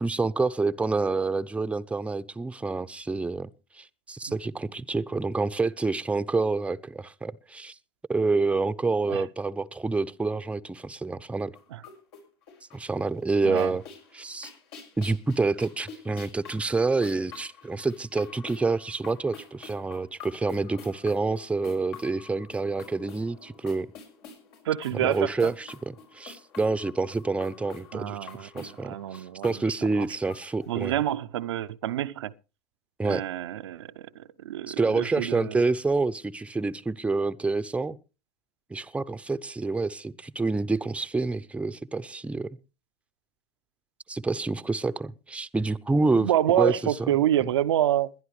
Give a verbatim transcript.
Plus encore, ça dépend de la la durée de l'internat et tout. Enfin, c'est, heu, c'est ça qui est compliqué, quoi. Donc en fait, heu, je serais encore, heu, q heu, encore, heu, Ouais. pas avoir trop de trop d'argent et tout. Enfin, c'est infernal. C'est infernal et Ouais. heu et du coup, tu as tu as tout enfin, tu as tout ça et tu en fait, tu as toutes les carrières qui s'ouvrent à toi. Tu peux faire, heu, tu peux faire maître de conférence, heu, et faire une carrière académique, tu peux Toi, tu te faire de la verrais faire ça? recherche, tu peux non, j'y ai pensé pendant un temps, mais pas du tout, Ah, je OK. pense pas. Ah non, Je moi, pense que je ça c'est c'est un faux moi, ouais. vraiment, ça ça me ça m'effraie. Ouais. Heu, Parce que le la le fait recherche, c'est de intéressant, parce que tu fais des trucs, heu, intéressants, mais je crois qu'en fait, c'est ouais, c'est plutôt une idée qu'on se fait, mais que c'est pas si, heu, c'est pas si ouf que ça, quoi. Mais du coup, heu, bah, moi, ouais, je c'est pense ça. que oui, il y a Mmh. vraiment un